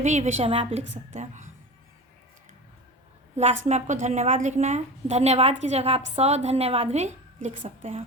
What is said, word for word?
भी विषय में आप लिख सकते हैं। लास्ट में आपको धन्यवाद लिखना है। धन्यवाद की जगह आप सौ धन्यवाद भी लिख सकते हैं।